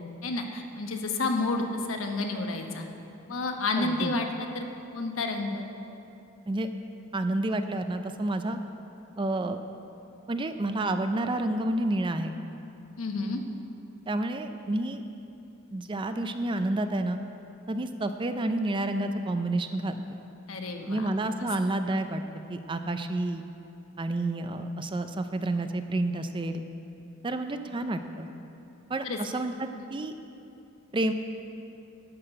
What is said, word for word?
आहे ना? म्हणजे जसा मूड तसा रंग निवडायचा. मग आनंदी अगदी. वाटलं तर कोणता रंग? म्हणजे आनंदी वाटल्यावर ना तसं माझा अ, म्हणजे मला आवडणारा रंग म्हणजे निळा आहे. हं, हं. त्यामुळे मी ज्या दिवशी मी आनंदात आहे ना, तर मी सफेद आणि निळ्या रंगाचं कॉम्बिनेशन घालते. अरे म्हणजे वाह! मला असं मस्त. आल्हाददायक वाटतं, की आकाशी आणि अ, असं सफेद रंगाचे प्रिंट असेल, तर म्हणजे छान वाटतं. पण खरंच. असं म्हणतात, की प्रेम